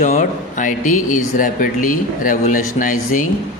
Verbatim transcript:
It is rapidly revolutionizing